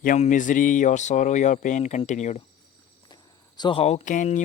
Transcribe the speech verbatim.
your misery, your sorrow, your pain continued. So how can you